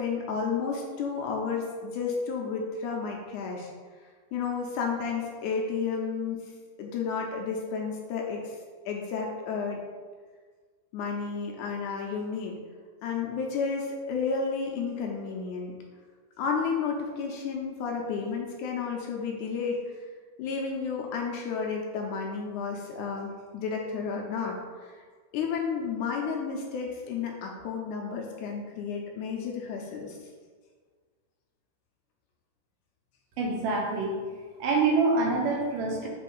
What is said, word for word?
spend almost two hours just to withdraw my cash. You know, sometimes A T Ms do not dispense the ex- exact uh, money and uh, you need, and which is really inconvenient. Online notification for a payments can also be delayed, leaving you unsure if the money was uh, deducted or not. Even minor mistakes in account numbers can create major hassles. Exactly. And you know, another frustration